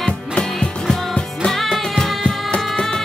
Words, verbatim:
(no speech)